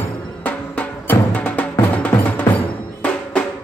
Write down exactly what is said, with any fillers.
(no speech)